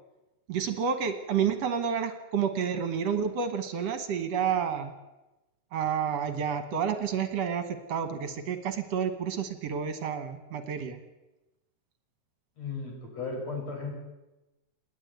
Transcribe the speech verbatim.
yo supongo que a mí me están dando ganas como que de reunir a un grupo de personas e ir a, a allá, todas las personas que la hayan aceptado, porque sé que casi todo el curso se tiró esa materia. Mm, toca ver cuánta gente.